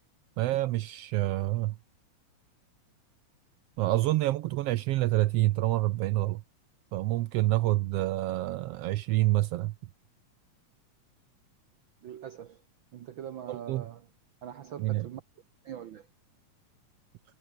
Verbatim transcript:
ما هي مش آه، أظن هي ممكن تكون عشرين لتلاتين طالما أربعين غلط. فممكن ناخد آه، عشرين مثلا. للأسف. أنت كده برضه ما، أنا حسبتك في يعني المرة الثانية ولا إيه؟